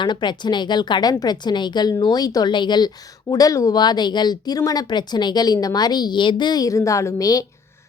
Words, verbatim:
பிரச்சனைகள், கடன் பிரச்சனைகள், நோய் தொல்லைகள், உடல் உபாதைகள், திருமண பிரச்சனைகள், இந்த மாதிரி எது இருந்தாலுமே